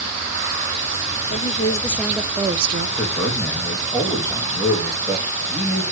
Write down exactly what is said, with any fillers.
This is the sound of toes, yeah? The Birdman was always on the move, but you